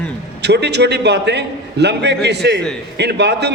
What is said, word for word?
छोटी छोटी बातें, लंबे किस्से, इन बातों